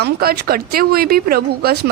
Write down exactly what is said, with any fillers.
काम काज करते हुए भी प्रभु का